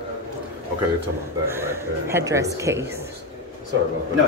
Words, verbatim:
Okay, they're talking about that right there. Headdress case. Sorry about that. No.